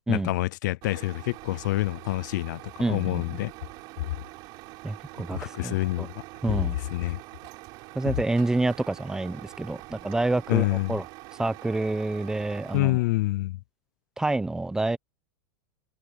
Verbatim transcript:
仲うん。間内でやったりすると結構そういうのも楽しいなとかうんうん。思うんで、いや、結構学複数人生の頃、うん。はいいですね。全然エンジニアとかじゃないんですけど、なんか大学のうん。頃、サークルで、あうの、ん。タイの大